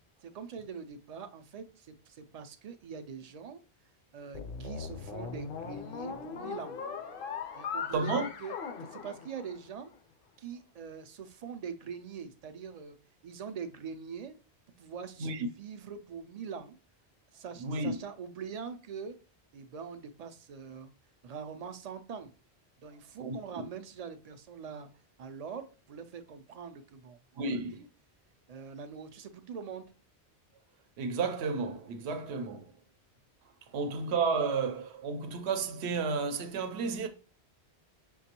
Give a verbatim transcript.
C'est comme je l'ai dit au départ, en fait, c'est parce qu'il y a des gens euh, qui se font des grillés pour mille ans. Comment? C'est parce qu'il y a des gens qui euh, se font des greniers, c'est-à-dire euh, ils ont des greniers pour pouvoir survivre oui. pour mille ans, sach oui. sachant, oubliant que, eh ben, on dépasse euh, rarement cent ans. Donc il faut qu'on ramène ce genre de personnes-là à l'ordre pour leur faire comprendre que bon, oui. euh, la nourriture c'est pour tout le monde. Exactement, exactement. En tout cas, euh, en tout cas, c'était un, c'était un plaisir.